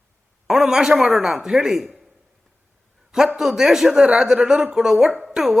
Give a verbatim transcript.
ಅವನ ನಾಶ ಮಾಡೋಣ ಅಂತ ಹೇಳಿ ಹತ್ತು ದೇಶದ ರಾಜರೆಲ್ಲರೂ ಕೂಡ ಒಟ್ಟು